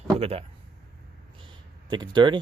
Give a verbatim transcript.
Look at that. Think it's dirty?